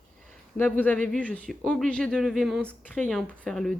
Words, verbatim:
Là, vous avez vu, je suis obligée de lever mon crayon pour faire le